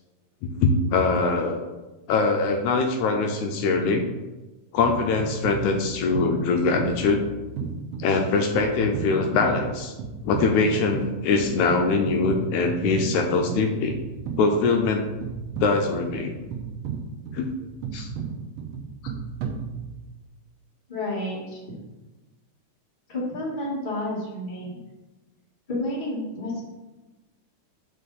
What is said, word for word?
Uh, uh, Acknowledge progress sincerely. Confidence strengthens through, through gratitude, and perspective feels balanced. Motivation is now renewed, and peace settles deeply. Fulfillment does remain. Fulfillment does remain. Remaining present